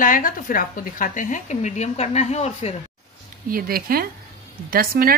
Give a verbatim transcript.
लाएगा तो फिर आपको दिखाते हैं कि मीडियम करना है। और फिर ये देखें दस मिनट